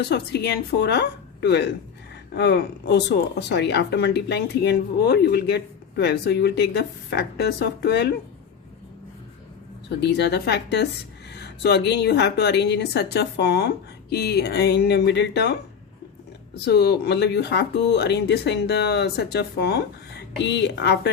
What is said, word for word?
of three and four are twelve. Uh, also, oh, sorry, after multiplying three and four, you will get twelve. So you will take the factors of twelve. So these are the factors. So again, you have to arrange in such a form ki in the middle term. So you have to arrange this in the such a form ki after